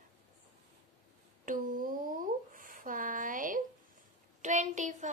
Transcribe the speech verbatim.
two, five, twenty-five.